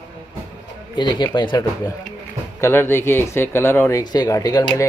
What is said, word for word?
ये देखिए पैंसठ रुपया। कलर देखिए, एक से एक कलर और एक से एक आर्टिकल मिले।